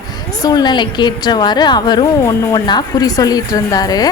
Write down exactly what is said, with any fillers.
சூழ்நிலைக்கு ஏற்றவாறு அவரும் ஒன்று ஒன்றா குறி சொல்லிகிட்டு இருந்தார்.